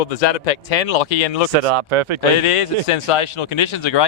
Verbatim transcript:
The Zatopek ten, Lockie, and look, set it up perfectly. It is. It's sensational. Conditions are great.